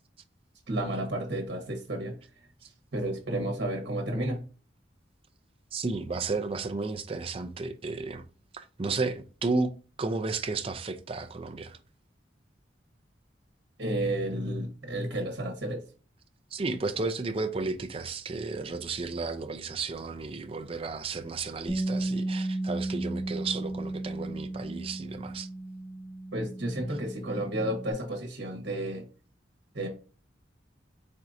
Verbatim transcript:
la mala parte de toda esta historia, pero esperemos a ver cómo termina. Sí, va a ser, va a ser muy interesante. Eh, no sé, ¿tú cómo ves que esto afecta a Colombia? El, el que los aranceles. Sí, pues todo este tipo de políticas que reducir la globalización y volver a ser nacionalistas y sabes que yo me quedo solo con lo que tengo en mi país y demás. Pues yo siento que si Colombia adopta esa posición de, de